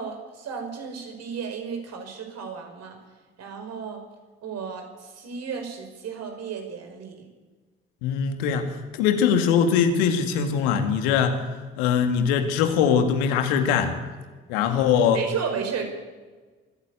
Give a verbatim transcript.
算正式毕业，因为考试考完嘛。然后我七月十七号毕业典礼。嗯，对呀，特别这个时候最最是轻松了。你这，呃，你这之后都没啥事儿干，然后没事儿没事儿。